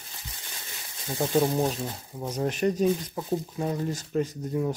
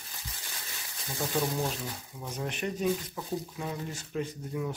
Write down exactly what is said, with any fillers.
на котором можно возвращать деньги с покупок на Алиэкспрессе до девяноста